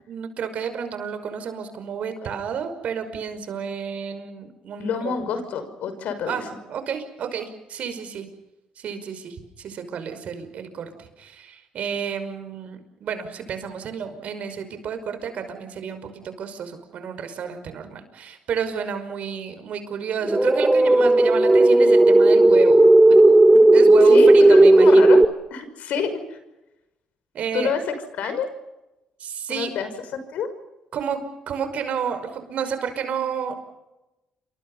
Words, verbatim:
No, creo que de pronto no lo conocemos como vetado, pero pienso en un Lomo lomo. angosto o chato le Ah, dicen. ok, ok. Sí, sí, sí. Sí, sí, sí. Sí sé cuál es el, el corte. Em, bueno, si pensamos en lo, en ese tipo de corte, acá también sería un poquito costoso, como en un restaurante normal. Pero suena muy, muy curioso. Creo que lo que más me llama la atención es el tema del huevo. Es huevo ¿Sí? frito, me ¿Como imagino. raro? Sí. ¿Tú lo Eh, ves extraño? ¿No te sí, hace sentido? como, como que no, no sé por qué no.